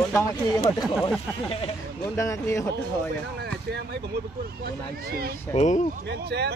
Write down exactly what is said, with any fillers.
Ngundang aku ni hotel. Ngundang aku ni hotel. Ngundang nak cem, ai bermula berkuat. Oh.